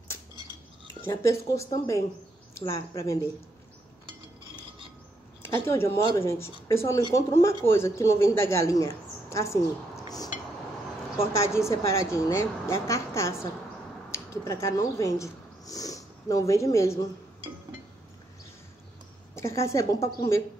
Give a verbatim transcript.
Tinha pescoço também lá pra vender. Aqui onde eu moro, gente, eu só não encontro uma coisa que não vem da galinha. Assim, cortadinho, separadinho, né? É a carcaça. Que pra cá não vende. Não vende mesmo. Carcaça é bom pra comer